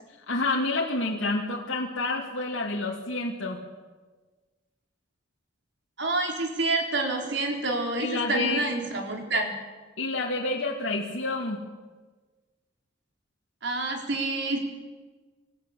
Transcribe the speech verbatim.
Ajá, a mí la que me encantó cantar fue la de Lo siento. Ay, sí es cierto, lo siento, Y esa es la también una de mis de favoritas. y la de Bella traición. Ah, sí.